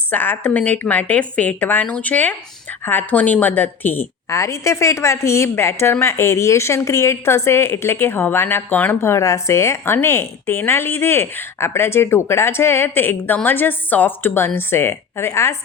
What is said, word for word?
સાત મિનિટ માટે ફેટવાનું છે હાથોની મદદથી. આ રીતે ફેટવાથી બેટરમાં એરિએશન ક્રિએટ થશે, એટલે કે હવાના કણ ભરાશે અને તેના લીધે આપણા જે ઢોકળા છે તે એકદમ જ સોફ્ટ બનશે. હવે આ